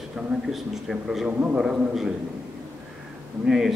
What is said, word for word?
Там написано, что я прожил много разных жизней. У меня есть